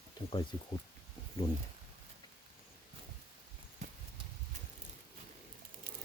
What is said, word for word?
จังก่อยสิขุดดุน